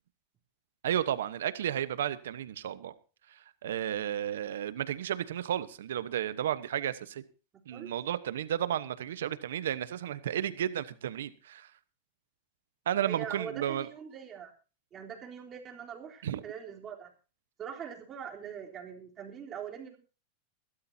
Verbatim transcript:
ايوه طبعا الاكل هيبقى بعد التمرين ان شاء الله. آه، ما تجيش قبل التمرين خالص. انت لو بدا طبعا دي حاجه اساسيه. موضوع التمرين ده طبعا ما تجريش قبل التمرين، لان اساسا هتقلق جدا في التمرين. انا لما هي بكون هو ده تاني ب... يوم ليا، يعني ده تاني يوم ليا ان انا اروح خلال الاسبوع ده. بصراحه الاسبوع اللي- يعني التمرين الاولاني